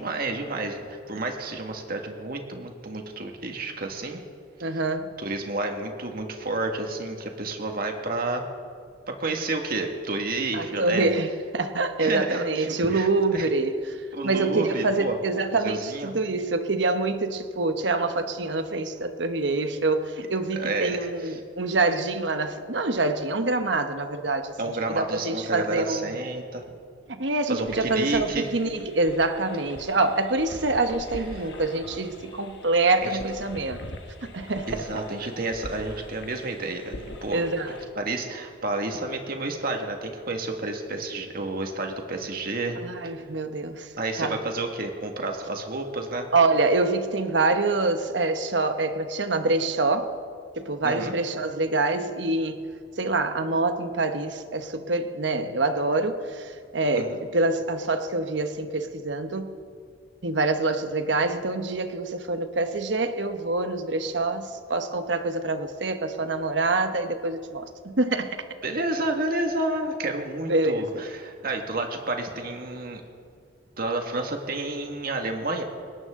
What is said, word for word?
Mas demais. Por mais que seja uma cidade muito, muito, muito turística, assim, Aham. o turismo lá é muito, muito forte, assim, que a pessoa vai pra, pra conhecer o quê? Torre A Eiffel, né? torre. Exatamente, o Louvre. O Mas eu queria Louvre, fazer pô, exatamente museuzinho. tudo isso. Eu queria muito, tipo, tirar uma fotinha na frente da Torre Eiffel. Eu vi que tem É, um, um jardim lá na. Não é um jardim, é um gramado, na verdade. é Assim, um tipo, dá gramadozinho pra assim gente que a galera fazer um. senta, É, a fazer gente um podia fazer só um piquenique. piquenique. Exatamente. Ó, é por isso que a gente tá indo junto, a gente se A completa no gente, pensamento. exato, a gente tem essa, a gente tem a mesma ideia. Pô, Exato. Paris, Paris também tem o meu estádio, né? Tem que conhecer o, Paris P S G, o estádio do P S G. Ai, meu Deus. Aí você vai Tá. fazer o quê? Comprar as, as roupas, né? Olha, eu vi que tem vários, é, shop- é, como é que chama? Brechó, tipo, vários Uhum. brechós legais e, sei lá, a moda em Paris é super, né, eu adoro. É, Uhum. pelas as fotos que eu vi, assim, pesquisando, tem várias lojas legais, então o dia que você for no P S G, eu vou nos brechós, posso comprar coisa pra você, pra sua namorada e depois eu te mostro. Beleza, beleza. Quero muito. Beleza. Ah, e do lado de Paris tem. Do lado da França tem a Alemanha.